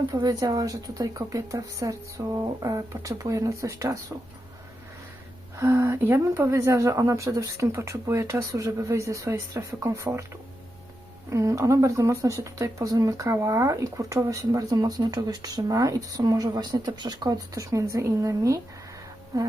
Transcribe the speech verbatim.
Powiedziała, że tutaj kobieta w sercu e, potrzebuje na coś czasu. E, ja bym powiedziała, że ona przede wszystkim potrzebuje czasu, żeby wyjść ze swojej strefy komfortu. E, ona bardzo mocno się tutaj pozamykała i kurczowo się bardzo mocno czegoś trzyma i to są może właśnie te przeszkody też między innymi.